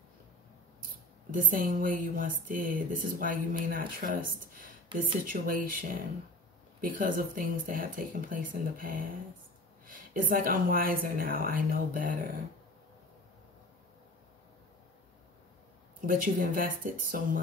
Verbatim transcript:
the same way you once did. This is why you may not trust this situation, because of things that have taken place in the past. It's like, I'm wiser now. I know better. But you've invested so much.